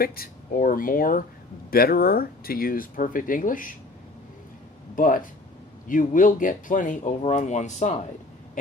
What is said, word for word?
perfect or more betterer, to use perfect English, but you will get plenty over on one side.